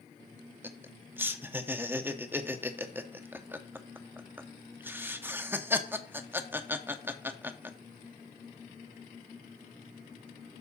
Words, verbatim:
(no speech)